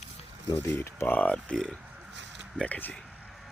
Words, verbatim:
নদীর পাড় দিয়ে দেখা যায়।